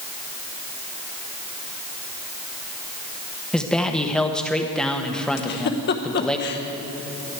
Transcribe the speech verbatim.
His bat he held straight down in front of him, the blade,